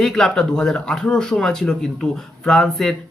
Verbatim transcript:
এই ক্লাবটা দু হাজার আঠারোর সময় ছিল কিন্তু ফ্রান্সের